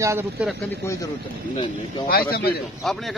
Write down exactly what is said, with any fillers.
ਯਾਦ ਉੱਤੇ ਰੱਖਣ ਦੀ ਕੋਈ ਜ਼ਰੂਰਤ ਨਹੀਂ। ਨਹੀਂ ਨਹੀਂ ਕਿਉਂ ਆਪਣੀ